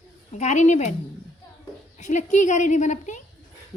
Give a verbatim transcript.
গাড়ি নেবেন? আসলে কি গাড়ি নেবেন আপনি?